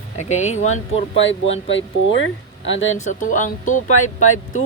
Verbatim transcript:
Okay, one four five one five four. And then sa tuang two five five two.